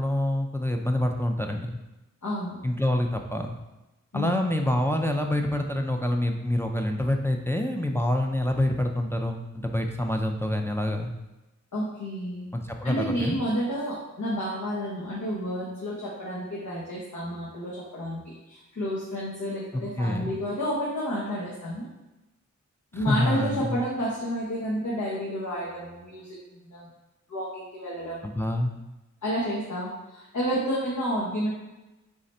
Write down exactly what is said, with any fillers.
కొద్దిగా ఇబ్బంది పడుతూ ఉంటారండి. అవును. ఇంట్లో వాళ్ళకి తప్ప. అలా హ్మ్. మీ భావాలు ఎలా బయటపెడతారండి? ఒకవేళ మీరు మీరు ఒకవేళ ఇంట్రోవర్ట్ అయితే మీ భావాలన్నీ ఎలా బయట పెడుతుంటారు? అంటే బయట సమాజంతో గాని అలాగా? ఓకే. మాకు అంటే చెప్పగలరా కొద్దిగా? నేను మొదట నా భావాలను అంటే వర్డ్స్‌లో చెప్పడానికి ట్రై చేస్తాను. మాటల్లో చెప్పడానికి. క్లోజ్ ఫ్రెండ్స్ లేకపోతే ఓకే. ఫ్యామిలీతో అయితే ఓపెన్‌గా మాట్లాడేస్తాను. మాటలతో అదే. చెప్పడం కష్టమైతే గనుక డైరీలో రాయడము, మ్యూజిక్ వినడం, వాకింగ్‌కి వెళ్ళడం అబ్బా! అలా చేస్తా. ఎవరితోనైనా ఆర్గ్యుమెంట్